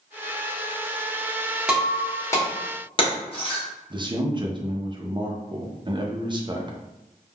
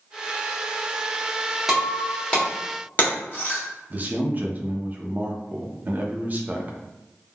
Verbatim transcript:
This young gentleman was remarkable in every respect.